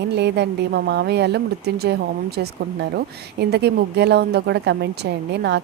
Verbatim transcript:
ఏం లేదండి, మా మామయ్య వాళ్ళు మృత్యుంజయ హోమం చేసుకుంటున్నారు. ఇంతకీ ముగ్గు ఎలా ఉందో కూడా కమెంట్ చేయండి. నాకు